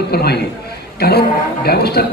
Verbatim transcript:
হয়নি, কারণ ব্যবস্থা